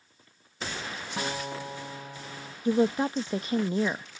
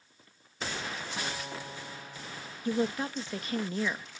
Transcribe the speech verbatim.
He looked up as they came near.